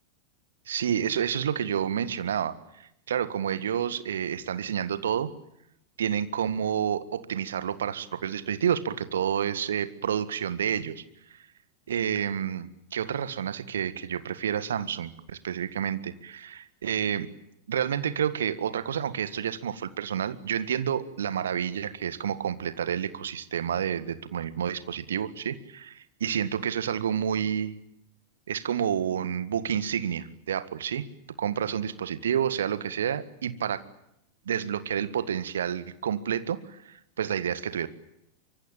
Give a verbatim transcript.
Sí, eso, eso es lo que yo mencionaba. Claro, como ellos eh, están diseñando todo, tienen cómo optimizarlo para sus propios dispositivos, porque todo es eh, producción de ellos. Em, ¿qué otra razón hace que, que yo prefiera Samsung específicamente? Eh, realmente creo que otra cosa, aunque esto ya es como fue el personal, yo entiendo la maravilla que es como completar el ecosistema de, de tu mismo dispositivo, ¿sí? Y siento que eso es algo muy, es como un buque insignia de Apple, ¿sí? Tú compras un dispositivo, sea lo que sea, y para desbloquear el potencial completo, pues la idea es que tuviera